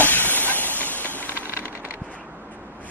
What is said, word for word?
(no speech)